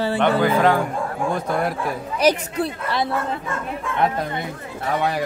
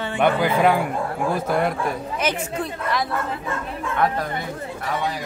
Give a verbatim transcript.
Va pues, Fran, un gusto verte. Excu... Ah, no, no. Ah, también. Ah, vaya.